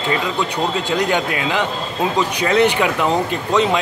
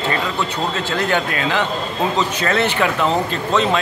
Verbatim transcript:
theatre को छोड़ के चले जाते हैं ना, उनको चैलेंज करता हूँ कि कोई